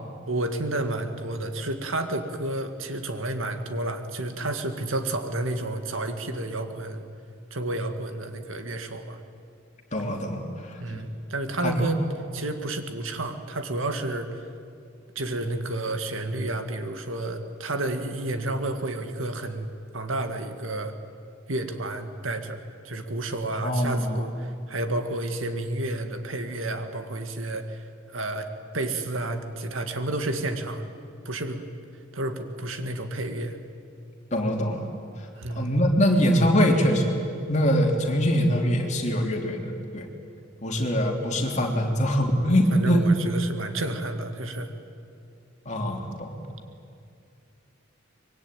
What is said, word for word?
我听的蛮多的，就是他的歌其实种类蛮多啦，就是他是比较早的那种早一批的摇滚，中国摇滚的那个乐手嘛。懂了懂了。嗯，但是他的歌他其实不是独唱，他主要是就是那个旋律啊，比如说他的演唱会会有一个很庞大的一个乐团带着，就是鼓手啊、架子鼓，哦还有包括一些民乐的配乐啊，包括一些呃贝斯啊、吉他，全部都是现场，不是都是不不是那种配乐。懂了懂了。嗯，那那演唱会确实，那个陈奕迅演唱会也是有乐队的，对，不是不是泛泛奏。反正我觉得是蛮震撼的，就是啊，懂。